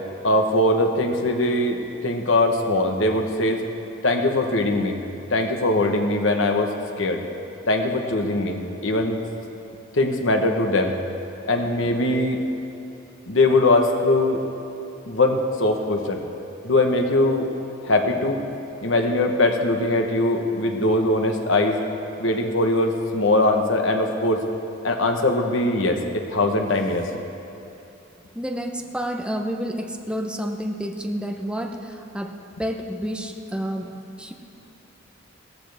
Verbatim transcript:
Uh, for the things we think are small, they would say, "Thank you for feeding me. Thank you for holding me when I was scared. Thank you for choosing me." Even things matter to them, and maybe they would ask uh, one soft question: "Do I make you happy too?" Imagine your pets looking at you with those honest eyes, waiting for your small answer, and of course, an answer would be yes, a thousand times yes. In the next part, uh, we will explore something teaching that what a pet wish uh,